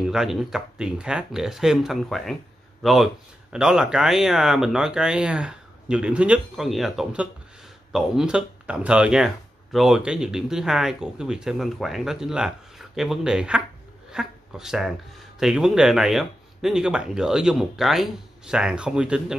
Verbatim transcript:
ra những cặp tiền khác để thêm thanh khoản. Rồi, đó là cái mình nói cái nhược điểm thứ nhất, có nghĩa là tổn thất tổn thất tạm thời nha. Rồi cái nhược điểm thứ hai của cái việc thêm thanh khoản đó chính là cái vấn đề hack hack hoặc sàn. Thì cái vấn đề này á, nếu như các bạn gửi vô một cái sàn không uy tín